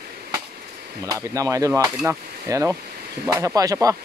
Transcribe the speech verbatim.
Malapit na mga idol, malapit na. Ayan o. Isa pa, isa pa, isa pa.